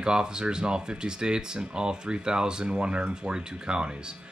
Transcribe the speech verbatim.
officers in all fifty states and all three thousand one hundred forty-two counties.